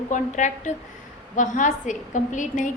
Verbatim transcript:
contract वहाँ से complete नहीं